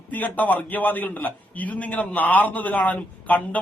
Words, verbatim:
വൃത്തികെട്ട വർഗീയവാദികളുണ്ടല്ല ഇരുന്നിങ്ങനെ നാർന്നത് കാണാനും കണ്ട്